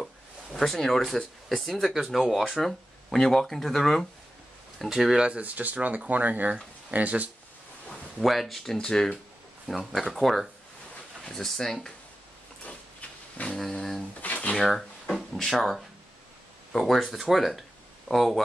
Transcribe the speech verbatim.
First thing you notice is, it seems like there's no washroom when you walk into the room, until you realize it's just around the corner here, and it's just wedged into, you know, like a quarter. There's a sink, and a mirror, and shower. But where's the toilet? Oh, well.